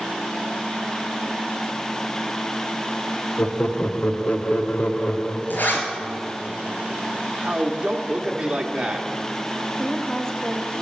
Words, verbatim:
Oh, don't look at me like that.